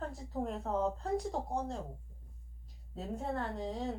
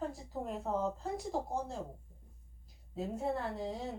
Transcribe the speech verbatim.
편지통에서 편지도 꺼내오고, 냄새나는